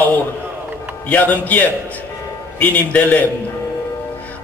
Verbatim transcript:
aur, iar în piept inimi de lemn.